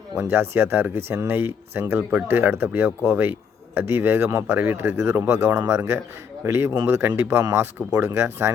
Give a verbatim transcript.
கொஞ்சம் ஜாஸ்தியாக தான் இருக்குது. சென்னை, செங்கல்பட்டு, அடுத்தபடியாக கோவை அதிவேகமாக பரவிட்டு இருக்குது. ரொம்ப கவனமாக இருங்க. வெளியே போகும்போது கண்டிப்பாக மாஸ்க் போடுங்க.